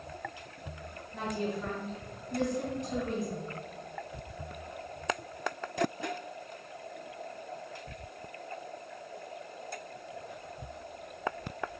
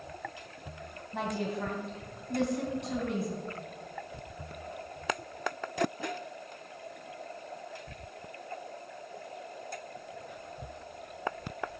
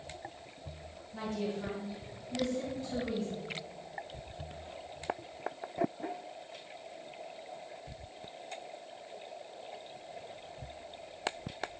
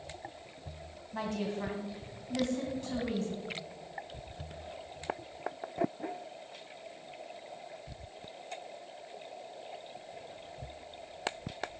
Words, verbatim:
My dear friend, listen to reason.